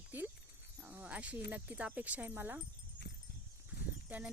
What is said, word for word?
भेटतील अशी नक्कीच अपेक्षा आहे मला.